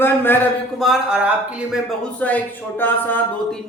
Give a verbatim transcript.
मैं रवि कुमार और आपके लिए मैं बहुत सा एक छोटा सा दो तीन